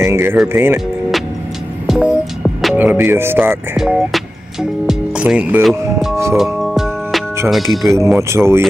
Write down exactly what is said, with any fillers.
and get her painted. Gonna be a stock clean build, so trying to keep it as much O E M